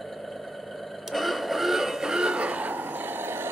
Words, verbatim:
(no speech)